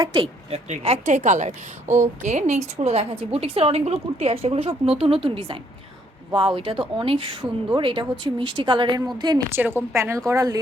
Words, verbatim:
একটাই একটাই কালার। ওকে, নেক্সটগুলো দেখাচ্ছি। বুটিক্সের অনেকগুলো কুর্তি আসছে, এগুলো সব নতুন নতুন ডিজাইন। ওয়াও, এটা তো অনেক সুন্দর। এটা হচ্ছে মিষ্টি কালারের মধ্যে, নিচে এরকম প্যানেল করা